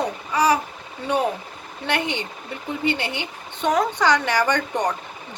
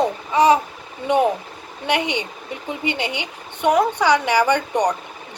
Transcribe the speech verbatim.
आ no नहीं, बिल्कुल भी नहीं। Songs are never taught,